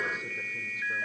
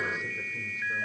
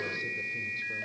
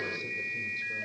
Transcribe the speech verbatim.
take the Phoenix, bro.